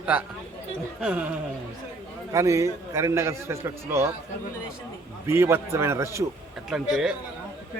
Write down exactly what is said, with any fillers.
కానీ కరీంనగర్ స్పెసిఫిక్స్లో బీభత్సమైన రష్. ఎట్లంటే